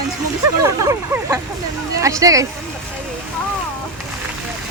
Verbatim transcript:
ಅಷ್ಟೇ ಗೈಸ್.